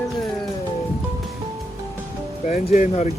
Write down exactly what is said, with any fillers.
Evet. Bence en hareket